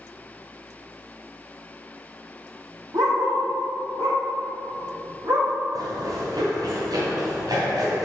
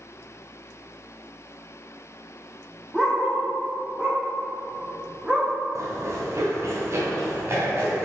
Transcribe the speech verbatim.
(no speech)